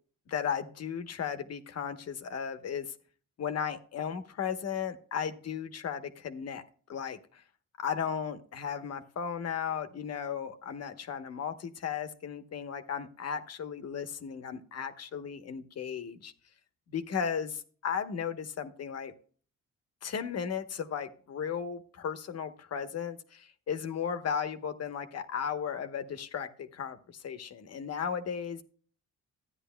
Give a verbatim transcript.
that I do try to be conscious of is when I am present, I do try to connect. Like, I don't have my phone out, you know, I'm not trying to multitask anything. Like, I'm actually listening, I'm actually engaged. Because I've noticed something like ten minutes of like real personal presence is more valuable than like an hour of a distracted conversation. And nowadays,